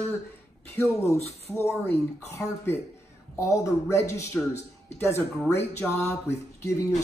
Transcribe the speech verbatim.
pillows, flooring, carpet, all the registers. It does a great job with giving your